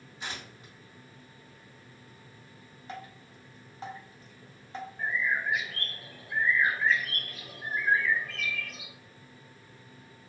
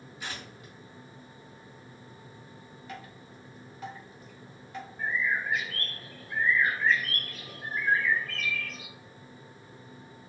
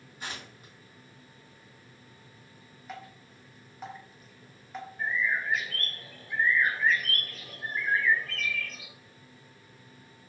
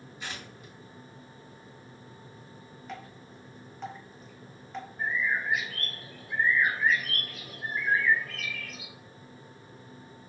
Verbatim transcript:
(no speech)